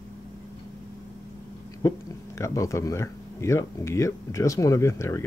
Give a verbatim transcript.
Whoop, got both of them there. Yep, yep, just one of you. There we go.